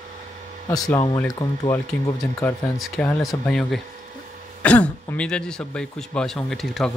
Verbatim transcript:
अस्सलाम वालेकुम to all king of जनकार fans, क्या हाल है सब भाइयों के। उम्मीद है जी सब भाई कुछ बाश होंगे, ठीक ठाक